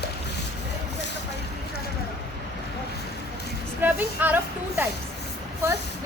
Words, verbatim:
Scrubbing are of two types. First,